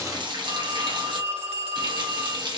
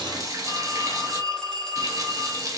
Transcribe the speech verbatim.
(no speech)